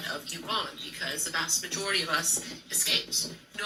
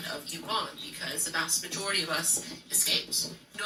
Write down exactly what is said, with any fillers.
of Yuan because the vast majority of us escaped.